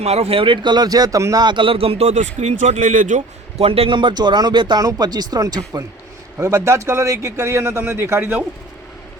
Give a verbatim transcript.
મારો favourite colour છે. તમને આ કલર ગમતો હોય તો સ્ક્રીનશોટ લઈ લેજો. કોન્ટેક્ટ નંબર ચોરાણું બે ત્રાણું પચીસ ત્રણ છપ્પન. હવે બધા જ કલર એક એક કરી અને તમને દેખાડી દઉં.